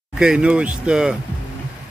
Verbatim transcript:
Okay, notice the